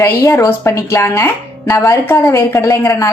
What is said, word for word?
ட்ரையா ரோஸ்ட் பண்ணிக்கலாங்க. நான் வறுக்காத வேர்க்கடலைங்கிறனால